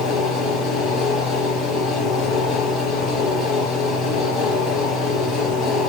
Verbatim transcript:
(no speech)